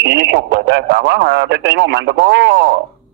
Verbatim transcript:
Y pues pues estaba, desde el momento que